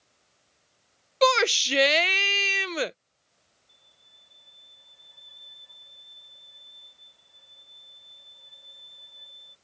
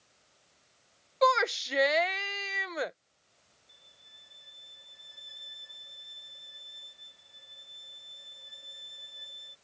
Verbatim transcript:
For shame!